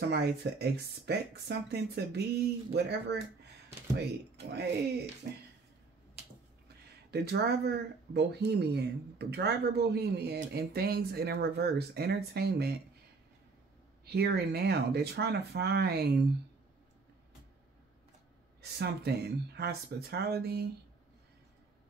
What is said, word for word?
somebody to expect something to be whatever. Wait, wait. The driver, bohemian. Driver, bohemian, and things in a reverse. Entertainment. Here and now. They're trying to find something. Hospitality.